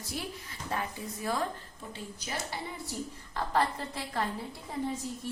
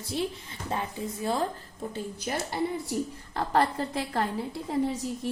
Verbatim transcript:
that is your potential energy. अब बात करते हैं काइनेटिक एनर्जी की.